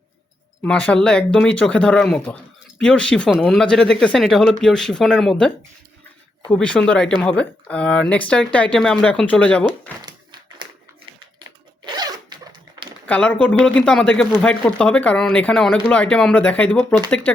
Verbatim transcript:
মাশাআল্লাহ একদমই চোখে ধরার মতো পিওর শিফন। ওড়না যেটা দেখতেছেন এটা হলো পিওর শিফনের মধ্যে, খুবই সুন্দর আইটেম হবে। আর নেক্সট আরেকটা আইটেমে আমরা এখন চলে যাব। কালার কোডগুলো কিন্তু আমাদেরকে প্রোভাইড করতে হবে, কারণ এখানে অনেকগুলো আইটেম আমরা দেখাই দেবো। প্রত্যেকটা